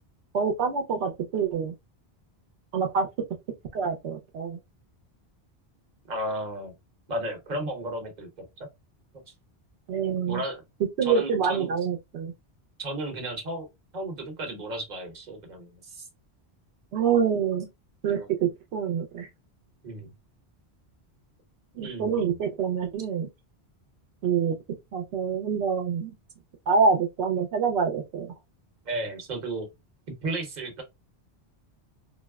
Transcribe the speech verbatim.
거의 까먹어가지고 아마 다시 복습해야 될 거예요. 아, 맞아요. 그런 번거로움이 있겠죠. 그렇죠. 네, 몰아, 저는, 좀 많이 나오니까. 저는 그냥 처음, 처음부터 끝까지 몰아서 봐야겠어, 그냥. 아유, 그렇게 추워입니다. 음. 저는 이제 그러면은, 그, 집 가서 한번, 아야 아직도 한번 찾아봐야겠어요. 네, 저도 그 플레이스 일단